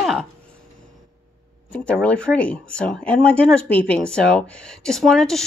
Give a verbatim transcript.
Yeah, I think they're really pretty. So, and my dinner's beeping, so just wanted to